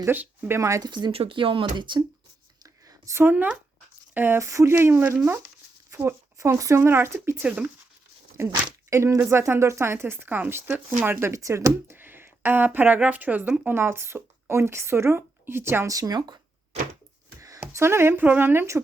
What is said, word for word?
Benim ayetel fiziğim çok iyi olmadığı için. Sonra e, full yayınlarından fonksiyonları artık bitirdim. Yani elimde zaten dört tane testi kalmıştı. Bunları da bitirdim. E, paragraf çözdüm. on altı on iki soru. Hiç yanlışım yok. Sonra benim problemlerim çok